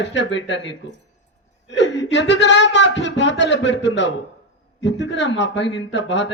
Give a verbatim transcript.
కష్టపెట్టా నీకు, ఎందుకురా మాకు బాధలు పెడుతున్నావు, ఎందుకురా మా పైన ఇంత బాధ